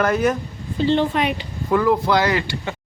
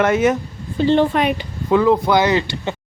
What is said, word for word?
लड़ाई है? फुल्लो फाइट। फुल्लो फाइट